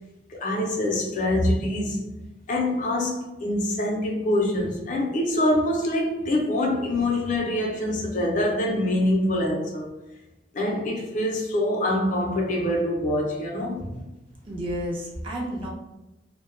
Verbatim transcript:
crises, tragedies, and ask incentive questions. And it's almost like they want emotional reactions rather than meaningful answer. And it feels so uncomfortable to watch, you know. Yes, and